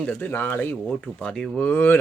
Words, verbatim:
நாளை ஓட்டு பதிவு